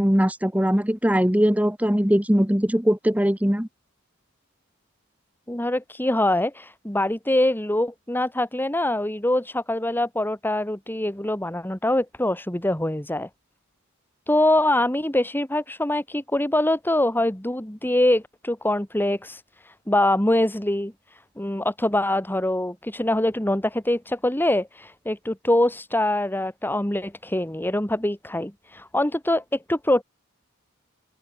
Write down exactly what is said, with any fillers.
নাস্তা করো, আমাকে একটু আইডিয়া দাও তো, আমি দেখি নতুন কিছু করতে পারি কিনা। ধরো কি হয়, বাড়িতে লোক না থাকলে না ওই রোজ সকালবেলা পরোটা রুটি এগুলো বানানোটাও একটু অসুবিধা হয়ে যায়। তো আমি বেশিরভাগ সময় কি করি বলো তো, হয় দুধ দিয়ে একটু কর্নফ্লেক্স বা মুয়েসলি, অথবা ধরো কিছু না হলে একটু নোনতা খেতে ইচ্ছা করলে একটু টোস্ট আর একটা অমলেট খেয়ে নিই, এরম ভাবেই খাই। অন্তত একটু